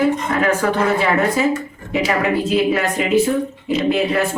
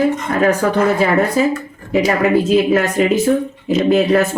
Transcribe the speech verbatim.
રસો થોડો જાડો છે એટલે આપણે બીજી એક ગ્લાસ રેડીશું, એટલે બે ગ્લાસ